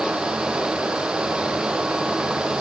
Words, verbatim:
(no speech)